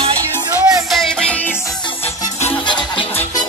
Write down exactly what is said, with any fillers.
(no speech)